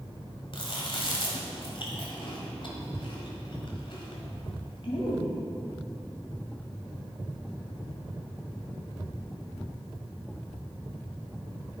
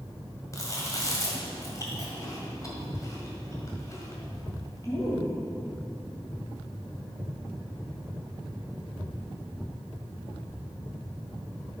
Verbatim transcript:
(no speech)